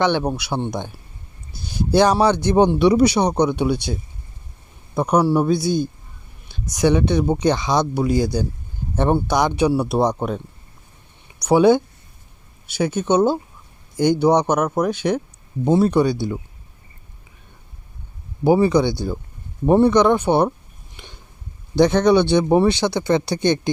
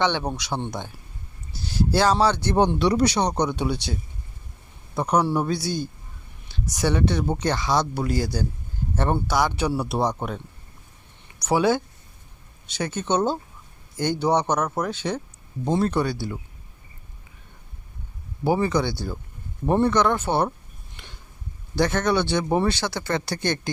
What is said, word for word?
সকাল এবং সন্ধ্যায়। এ আমার জীবন দুর্বিষহ করে তুলেছে। তখন নবীজি ছেলেটির বুকে হাত বুলিয়ে দেন এবং তার জন্য দোয়া করেন। ফলে সে কী করলো? এই দোয়া করার পরে সে বমি করে দিল বমি করে দিল বমি করার পর দেখা গেল যে বমির সাথে পেট থেকে একটি